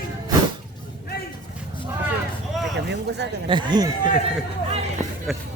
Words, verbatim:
Kami yung gusto.